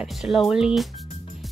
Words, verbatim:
slowly